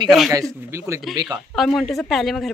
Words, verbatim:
नहीं करना गाइस, बिल्कुल एकदम बेकार। और मोंटू से पहले मैं घर